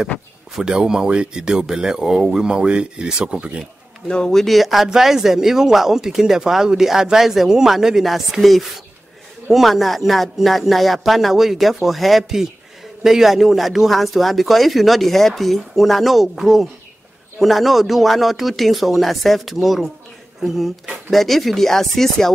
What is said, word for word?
for the woman way it do belle or woman way it is so complicated? No, we dey advise them, even our own picking them for us, we dey advise them, woman not be a slave. Woman na na na na your partner where you get for happy. May you and you una do hands to hand, because if you not the happy, una no grow. Una no do one or two things for una self tomorrow. Mm-hmm. But if you dey assist your